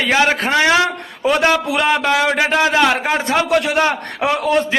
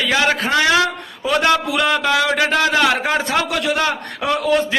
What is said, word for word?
ਯਾਰ ਰੱਖਣਾ ਆ ਉਹਦਾ ਪੂਰਾ ਬਾਇਓਡਾਟਾ ਆਧਾਰ ਕਾਰਡ ਸਭ ਕੁਝ ਉਹਦਾ ਉਸ